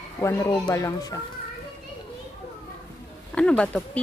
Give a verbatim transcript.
One roba lang siya. Ano ba to?